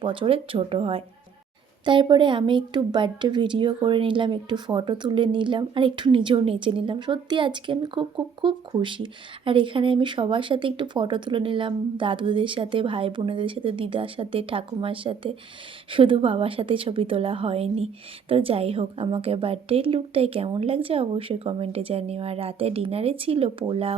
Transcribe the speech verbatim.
বছরের ছোট হয়। তারপরে আমি একটু বার্থডে ভিডিও করে নিলাম, একটু ফটো তুলে নিলাম আর একটু নিজেও নেচে নিলাম। সত্যি আজকে আমি খুব খুব খুব খুশি। আর এখানে আমি সবার সাথে একটু ফটো তুলে নিলাম, দাদুদের সাথে, ভাই বোনেদের সাথে, দিদার সাথে, ঠাকুমার সাথে, শুধু বাবার সাথে ছবি তোলা হয়নি। তো যাই হোক, আমাকে বার্থডে লুকটাই কেমন লাগছে অবশ্যই কমেন্টে জানিও। আর রাতে ডিনারে ছিল পোলাও,